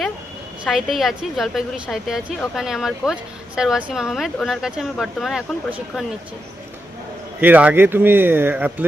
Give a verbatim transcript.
সাইতেই আছি, জলপাইগুড়ি সাইতে আছি। ওখানে আমার কোচ স্যার ওয়াসিম আহমেদ, ওনার কাছে আমি বর্তমানে এখন প্রশিক্ষণ নিচ্ছি। এর আগে তুমি